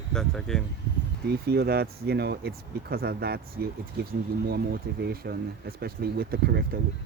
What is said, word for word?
that again. Do you feel that, you know, it's because of that you, it gives you more motivation, especially with the character